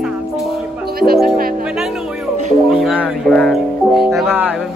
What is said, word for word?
สามสี่คลิปอะกูไปซับสไครบ์ไปนั่งดูอยู่ดีมากดีมากบ๊ายบาย